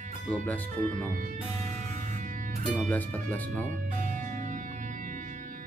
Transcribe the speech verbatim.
dua belas sepuluh nol, lima belas empat belas nol,